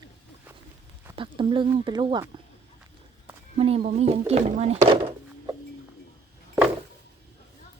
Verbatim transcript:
ผักตำลึงไปลวกมื้อนี้บ่มีหยังกินมื้อนี้